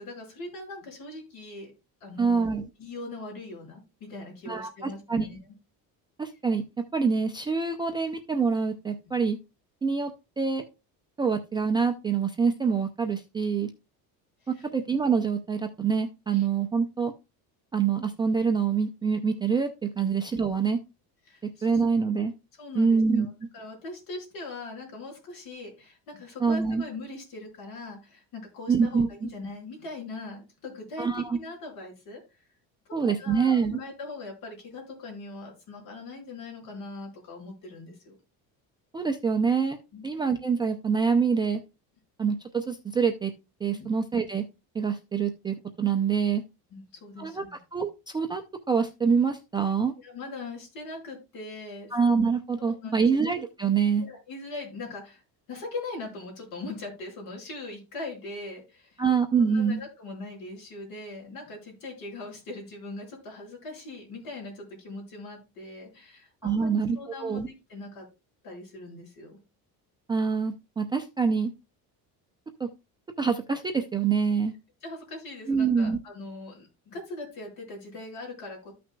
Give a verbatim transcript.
だからそれがなんか正直、あの、はい。いいような悪いような、みたいな気ああ、はしてます確かに。ね。確かに、やっぱりね、週ごで見てもらうとやっぱり日によって今日は違うなっていうのも先生も分かるし、ま、かといって今の状態だとね、あの、ほんと、あの、遊んでるのをみみ見てるっていう感じで指導はね、してくれないので。そうなんですよ。うん。だから私としては、なんかもう少し、なんかそこはすはい。ごい無理してるから、なんかこうした方うんうん。がいいんじゃない？みたいな、ちょっと具あ体的あ。なアドバイスとかそうですね。がもらえた方がやっぱり怪我とかには繋がらないんじゃないのかなとか思ってるんですよ。そうですよね。で、今現在やっぱ悩みで、あの、ちょっとずつずれていって、そのせいで怪我してるっていうことなんで、うん、そうであ、なんす。かそう相談とかはしてみました？いや、まだしてなくって、ああ、なるほど。ま、そうなんですよ。で、言いづらいですよね。言いづらい、なんか情けないなともちょっと思っちゃって、その週いっかいで、ああ、うんそんなうん。長くもない練習で、なんかちっちゃい怪我をしてる自分がちょっと恥ずかしいみたいなちょっと気持ちもあって、ああ、あんまりなる相談もほど。できてなかったりするんですよ。ああ、ま、確かに。ちょっとちょっと恥ずかしいですよね。めっちゃ恥ずかしいうです。なんか、ん。あの、ガツガツやってた時代があるからこ